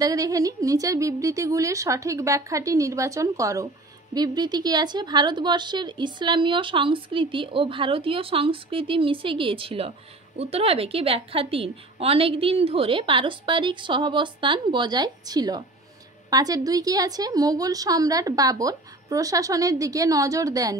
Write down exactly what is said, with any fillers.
দেখে দেখে নি নিচের বিবৃতিগুলির সঠিক ব্যাখ্যাটি নির্বাচন করো। বিবৃতি কি আছে? ভারতবর্ষের ইসলামীয় সংস্কৃতি ও ভারতীয় সংস্কৃতি মিশে গিয়েছিল। উত্তর হবে কি ব্যাখ্যা তিন, অনেক দিন ধরে পারস্পরিক সহাবস্থান বজায় ছিল। পাঁচের দুই কি আছে? মোগল সম্রাট বাবর প্রশাসনের দিকে নজর দেন